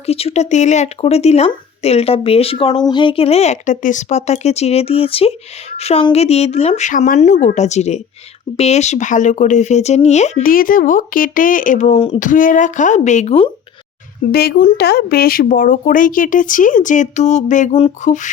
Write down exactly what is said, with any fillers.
কিছুটা তেল অ্যাড করে দিলাম। তেলটা বেশ গরম হয়ে গেলে একটা তেজপাতাকে চিড়ে দিয়েছি, সঙ্গে দিয়ে দিলাম সামান্য গোটা জিরে। বেশ ভালো করে ভেজে নিয়ে দিয়ে দেব কেটে এবং ধুয়ে রাখা বেগুন। বেগুনটা বেশ বড় করেই কেটেছি, যেহেতু বেগুন খুব